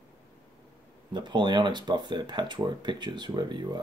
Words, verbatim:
Napoleonics buff there, Patchwork Pictures, whoever you are.